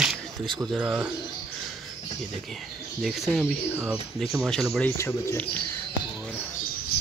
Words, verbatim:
तो इसको ज़रा ये देखें, देखते हैं अभी आप देखें माशाल्लाह बड़ा ही अच्छा बच्चा है।